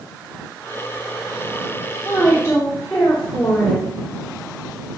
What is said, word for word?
I don't care for it.